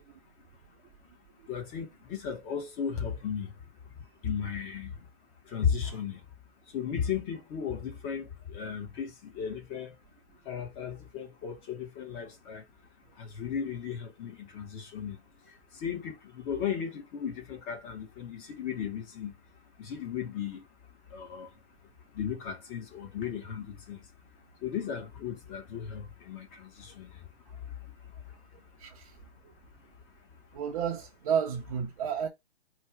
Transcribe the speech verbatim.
So I think this has also helped me in my transitioning. So meeting people of different um, pace, uh, different characters, different culture, different lifestyle has really really helped me in transitioning. Seeing people because when you meet people with different character and different, you see the way they reason, you see the way they uh, they look at things or the way they handle things. So these are growths that do help in my transitioning. Well, that's that's good. I,